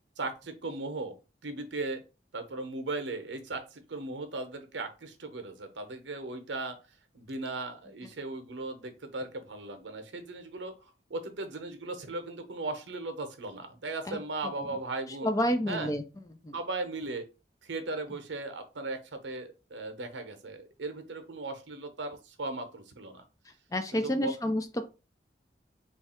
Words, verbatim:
চাকচিক্য মোহ টিভিতে তারপরে মোবাইলে এই চাকচিক্যর মোহ তাদেরকে আকৃষ্ট করেছে। তাদেরকে ওইটা বিনা ইসে ওইগুলো দেখতে তাদেরকে ভালো লাগবে না। সেই জিনিসগুলো অতীতের জিনিসগুলো ছিল কিন্তু কোনো অশ্লীলতা ছিল না। দেখা যাচ্ছে মা, বাবা, ভাই, বোন সবাই হ্যাঁ? মিলে। হুম, হুম। সবাই মিলে থিয়েটারে বসে আপনারা একসাথে অ্যা দেখা গেছে। এর ভিতরে কোনো অশ্লীলতার ছোঁয়া মাত্র ছিল না। আ কিন্তু ব সেজন্য সমস্ত